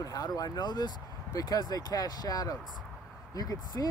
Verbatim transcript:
How do I know this? Because they cast shadows. You could see